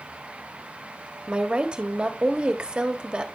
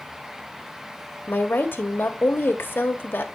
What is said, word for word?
My writing not only excelled that